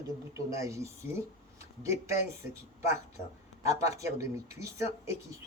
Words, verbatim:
de boutonnage ici, des pinces qui partent à partir de mi-cuisse et qui